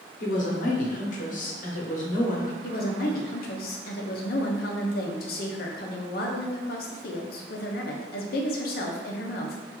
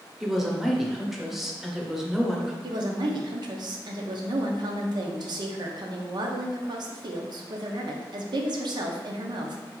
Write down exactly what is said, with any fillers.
He was a mighty huntress, and it was no one. He was a mighty huntress, and it was no uncommon thing to see her coming waddling across the fields with a rabbit as big as herself in her mouth.